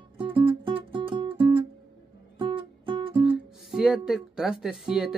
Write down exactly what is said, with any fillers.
siete tras de siete